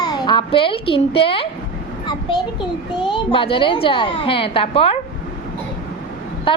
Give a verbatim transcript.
Apple কিনতে apple কিনতে বাজারে যায়। হ্যাঁ, তারপর